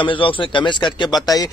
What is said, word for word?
हमें बॉक्स में कमेंट करके बताइए।